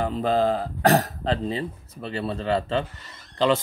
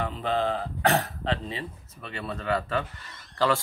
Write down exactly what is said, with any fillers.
Mbak admin sebagai moderator. Kalau